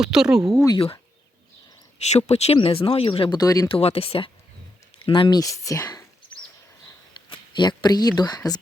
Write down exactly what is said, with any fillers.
поторгую. Що по чим, не знаю, вже буду орієнтуватися на місці. Як приїду,